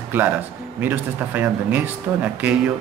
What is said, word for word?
claras. Mira, usted está fallando en esto, en aquello.